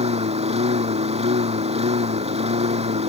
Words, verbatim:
(no speech)